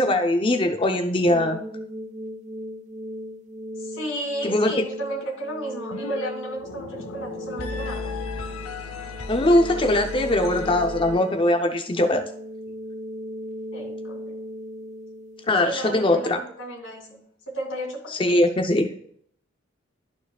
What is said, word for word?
para vivir hoy en día. Sí, sí, que... yo también creo que lo mismo. Igual a mí no me gusta mucho el chocolate, solamente lo hago. A mí me gusta el chocolate, pero bueno, está, o sea, tampoco es que me voy a morir sin chocolate. A ver, yo tengo otra. También lo dice. setenta y ocho por ciento. Sí, es que sí.